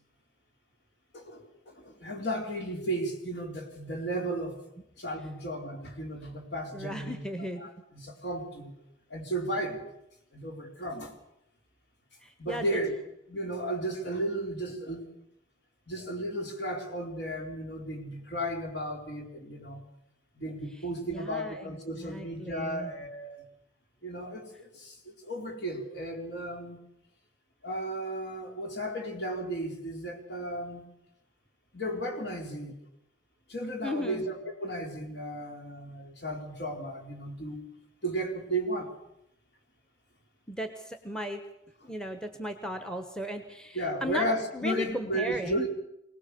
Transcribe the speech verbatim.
have not really faced, you know, the, the level of childhood trauma that, you know, the past generation have Right. actually succumbed to and survived and overcome. But Yeah, that's there, you know, I'll just a little, just a, just a little scratch on them. You know, they'd be crying about it, and you know, they'd be posting about yeah, it on social media, exactly. and you know, it's it's it's overkill. And um, uh, what's happening nowadays is that um, they're weaponizing it. Children nowadays are Mm-hmm. weaponizing uh, childhood trauma, you know, to to get what they want. That's my, you know, that's my thought also. And Yeah. I'm not Whereas really during whereas during comparing.